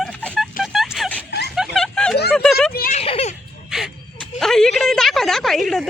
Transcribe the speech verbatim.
इकडे दाखवा दाखवा इकडे